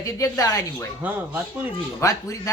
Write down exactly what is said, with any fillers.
એક દાડાની હોય. હા વાત પૂરી થઈ. વાત પૂરી